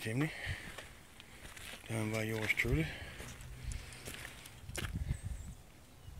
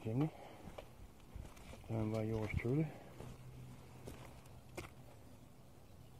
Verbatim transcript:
chimney down by yours truly.